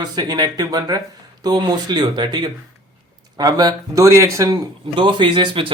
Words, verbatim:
से इनएक्टिव बन रहा है तो वो मोस्टली होता है, ठीक है। अब दो रिएक्शन दो फेजेस पे